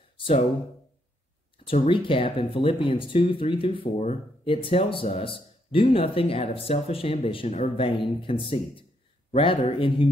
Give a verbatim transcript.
So, to recap, in Philippians two, three through four, it tells us, do nothing out of selfish ambition or vain conceit. Rather, in humility,